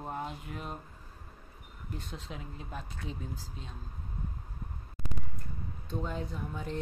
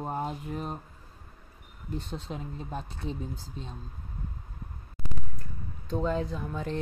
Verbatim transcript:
तो आज डिस्कस करेंगे बाकी के बीम्स भी हम। तो गाइस हमारे